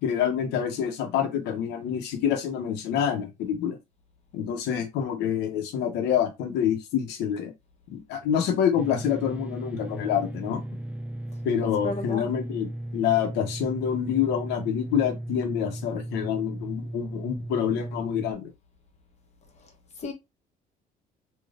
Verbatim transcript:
generalmente a veces esa parte termina ni siquiera siendo mencionada en las películas. Entonces es como que es una tarea bastante difícil de... No se puede complacer a todo el mundo nunca con el arte, ¿no? Pero generalmente la adaptación de un libro a una película tiende a ser generalmente un, un, un problema muy grande. Sí.